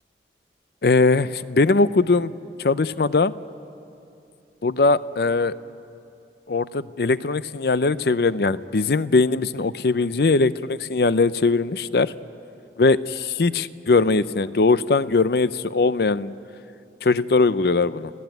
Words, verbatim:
Eee, benim okuduğum çalışmada burada, eee, orada elektronik sinyalleri çevirelim yani bizim beynimizin okuyabileceği elektronik sinyalleri çevirmişler ve hiç görme yetisine, doğuştan görme yetisi olmayan çocuklara uyguluyorlar bunu.